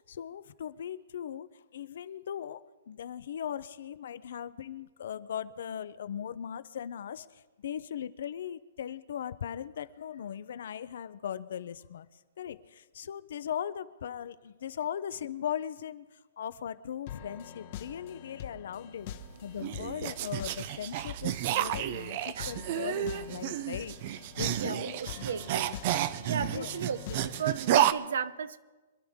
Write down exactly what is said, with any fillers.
So, to be true, even though the, he or she might have been uh, got the uh, more marks than us, they should literally tell to our parents that no, no, even I have got the less marks. Correct. So, this all the uh, this all the symbolism of our true friendship. Really, really, I loved it. The word, uh, the friendship is a very magical word in our life, right? Yeah, okay. Yeah, totally agree. Because these examples